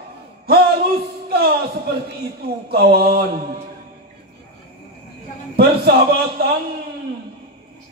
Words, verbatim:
Haruskah seperti itu, kawan? Persahabatan